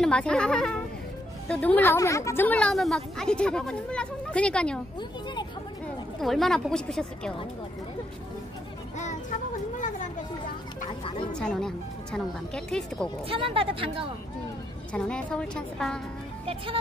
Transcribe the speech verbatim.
마세요. 또 눈물 나오면 눈물 나오면 막 아니 잠깐만 눈물 나 손 나. 그니까요. 울기 전에 가버리. 응. 또 얼마나 보고 싶으셨을게요. 아닌 것 같은데. 응, 차 보고 눈물 나더라니까 진짜. 아직 안 와. 이찬원의 이찬원과 함께 트위스트 고고. 차만 봐도 반가워. 응. 이찬원의 서울 찬스방. 그러니까 차만